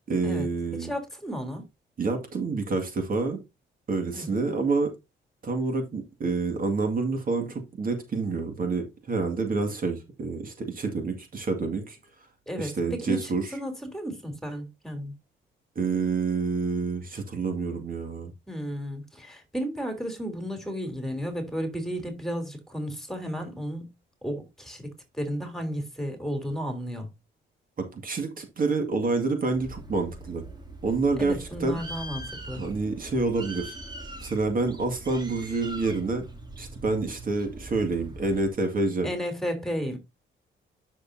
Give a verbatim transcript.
Evet. Hiç Ee, yaptın mı onu? Yaptım birkaç defa Hı hı. öylesine ama tam olarak e, anlamlarını falan çok net bilmiyorum. Hani herhalde biraz şey e, işte içe dönük, dışa dönük, Evet. işte Peki hiç yaptığını cesur. hatırlıyor musun sen kendin? Ee, hiç hatırlamıyorum ya. Hmm. Benim bir arkadaşım bununla çok ilgileniyor ve böyle biriyle birazcık konuşsa hemen onun o kişilik tiplerinde hangisi olduğunu anlıyor. Bak bu kişilik tipleri olayları bence çok mantıklı. Onlar Evet, gerçekten bunlar daha mantıklı. hani şey olabilir. Mesela ben Aslan Burcu'yum yerine işte ben işte şöyleyim E N T F C. E N F P'yim.